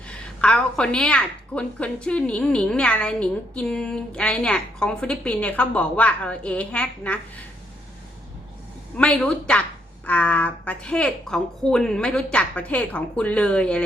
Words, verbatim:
เขาคนนี้อ่ะคนคนชื่อหนิงหนิงเนี่ยอะไรหนิงกินอะไรเนี่ยของฟิลิปปินส์เนี่ยเขาบอกว่าเออเอแฮกนะไม่รู้จักอ่าประเทศของคุณไม่รู้จักประเทศของคุณเลยอะไร